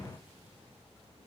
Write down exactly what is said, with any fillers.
(no speech)